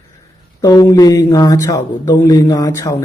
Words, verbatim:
three four fiveကိုthree four five